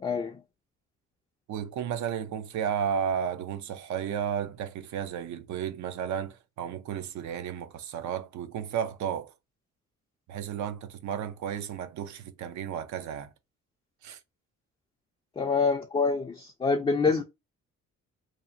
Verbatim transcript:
ايوه. ويكون مثلا يكون فيها دهون صحية داخل فيها زي البيض مثلا، أو ممكن السوداني المكسرات، ويكون فيها خضار، بحيث اللي هو أنت تتمرن كويس وما تدوخش في التمرين وهكذا يعني. تمام كويس. طيب بالنسبة